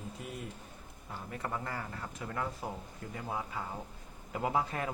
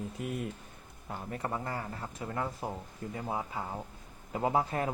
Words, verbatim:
ที่เมกะบางนานะครับเทอร์มินอลโซยูเนียนมอลล์ลาดพร้าวแต่ว่าบางแค